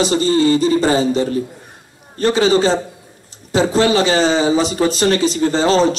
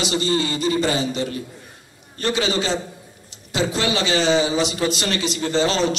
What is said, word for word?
Di, di riprenderli. Io credo che per quella che è la situazione che si vive oggi